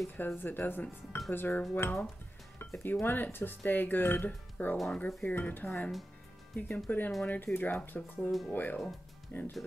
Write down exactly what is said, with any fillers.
because it doesn't preserve well. If you want it to stay good for a longer period of time, you can put in one or two drops of clove oil into